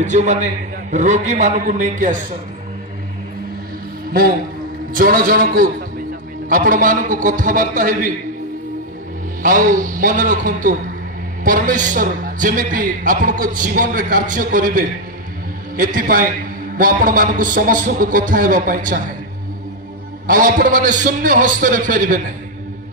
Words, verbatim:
जो माने रोगी मानकु नहीं कि आसन मु जन जन को आपण मानकु कथावार्ता हेबी आउ मन रखंतु परमेश्वर जेमिति आपण को जीवन रे कार्य करिवे एथि पाए मु आपण मानकु समस्त को कथा हेबा पाई चाहे आ आपण माने शून्य हस्त रे फेरिबे नहीं।